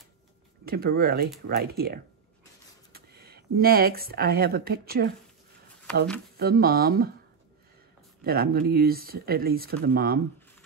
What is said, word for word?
temporarily right here. Next, I have a picture of the mom that I'm going to use, at least for the mom.